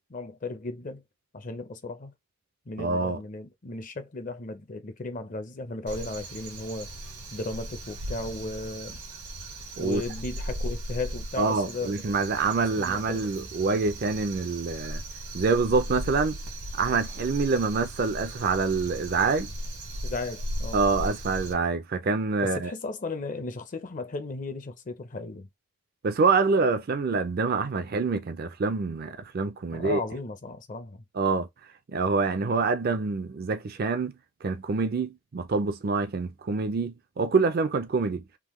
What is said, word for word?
نوع مختلف جدا عشان نبقى صراحة. من ال... اه. من ال... من الشكل ده احمد لكريم عبد العزيز، احنا متعودين على كريم ان هو دراماتيك وبتاع و... و... وبيضحك وافيهات وبتاع، بس اه ده لكن مع ذلك عمل مختلف. عمل وجه تاني من ال زي بالظبط مثلا احمد حلمي لما مثل اسف على الازعاج. ازعاج اه. اه اسف على الازعاج فكان. بس تحس اصلا ان ان شخصية احمد حلمي هي دي شخصيته الحقيقية. بس هو اغلب الافلام اللي قدمها احمد حلمي كانت افلام افلام اه كوميديه. عظيمة صراحة صراحة. اه يعني هو يعني هو قدم زكي شان كان كوميدي، مطب صناعي كان كوميدي، هو كل الافلام كانت كوميدي.